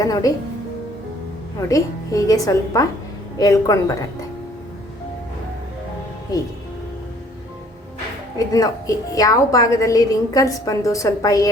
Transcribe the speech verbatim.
ನೋಡಿ ನೋಡಿ ಹೀಗೆ ಸ್ವಲ್ಪ ಎಳ್ಕೊಂಡು ಬರುತ್ತೆ. ಹೀಗೆ ಇದನ್ನು ಯಾವ ಭಾಗದಲ್ಲಿ ರಿಂಕಲ್ಸ್ ಬಂದು ಸ್ವಲ್ಪ